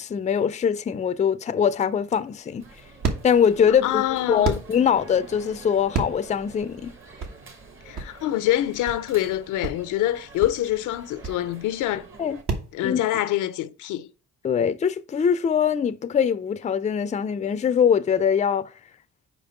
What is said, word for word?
是没有事情，我就才我才会放心。但我绝对不是说啊，无脑的，就是说好，我相信你。啊，我觉得你这样特别的对，我觉得尤其是双子座，你必须要对，呃嗯。加大这个警惕。对，就是不是说你不可以无条件的相信别人，是说我觉得要